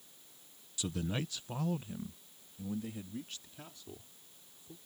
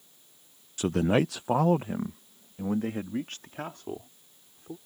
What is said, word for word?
So the knights followed him, and when they had reached the castle,